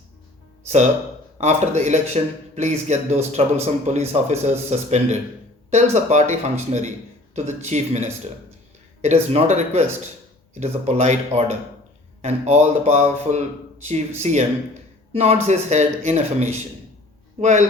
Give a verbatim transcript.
Sir, after the election, please get those troublesome police officers suspended, tells a party functionary to the chief minister. It is not a request, it is a polite order. And all the powerful chief C M nods his head in affirmation, while